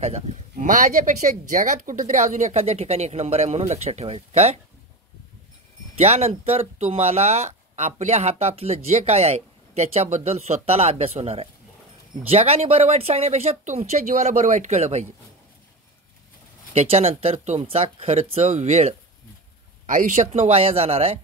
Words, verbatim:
माझ्यापेक्षा जगात कुठेतरी अजून एखाद्या ठिकाणी एक नंबर आहे म्हणून लक्षात ठेवायचं काय. त्यानंतर तुम्हाला आपल्या हातातलं जे काय आहे त्याच्याबद्दल स्वतःला अभ्यास होणार आहे. जगाने बरं वाईट सांगण्यापेक्षा तुमच्या जीवाला बरं वाईट कळलं पाहिजे. त्याच्यानंतर तुमचा खर्च वेळ आयुष्यातनं वाया जाणार आहे.